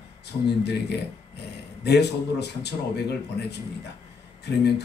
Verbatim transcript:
성도님들에게 내 손으로 삼천오백을 보내줍니다. 그러면